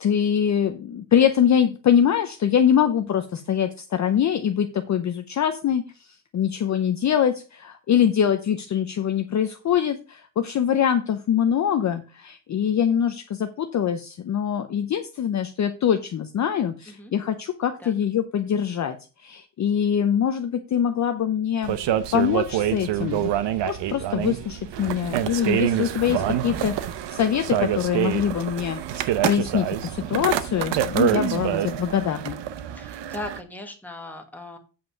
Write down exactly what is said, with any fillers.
Ты при этом я и понимаю, что я не могу просто стоять в стороне и быть такой безучастной, ничего не делать или делать вид, что ничего не происходит. В общем, вариантов много, и я немножечко запуталась, но единственное, что я точно знаю, Мгм. я хочу как-то Так. ее поддержать. И, может быть, ты могла бы мне Push-ups or помочь lift с weights or go этим? running. I Может, hate просто running. выслушать меня. And Или skating если у is тебя есть fun. какие-то советы, So I go которые могли skate. бы мне It's good прояснить эту exercise. ситуацию, It ну, я hurts, была бы тебе but благодарна. Да, конечно. а,